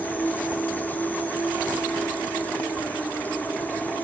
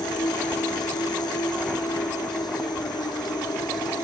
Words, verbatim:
(no speech)